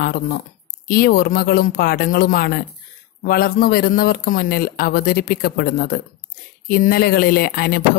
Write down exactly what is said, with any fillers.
മാറുന്നു. ഈ ഓർമ്മകളും പാഠങ്ങളുമാണ് വളർന്നു വരുന്നവർക്ക് മുന്നിൽ അവതരിപ്പിക്കപ്പെടുന്നത്. ഇന്നലകളിലെ അനുഭവ